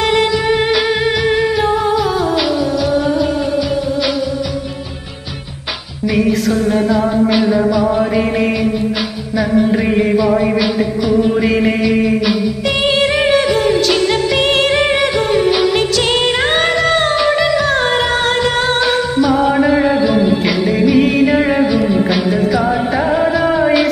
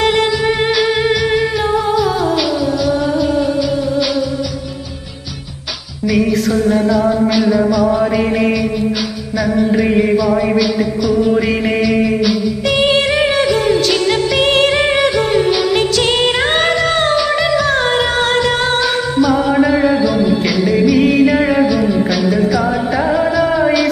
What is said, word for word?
நீ சொல்ல நான் மெல்ல மாறினேன், நன்றியை வாய்விட்டு கூறினேன். பேரழகும் சின்ன பேரழகும் உன்னை சேராதா உடன் வாராதா? மானழகும் கெண்டை மீனழகும் கண்கள் காட்டாதா?